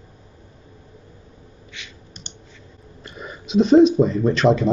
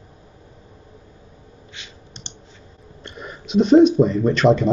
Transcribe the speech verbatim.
So the first way in which I can